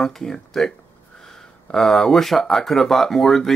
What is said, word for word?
and thick. Uh, I wish I, I could have bought more of these.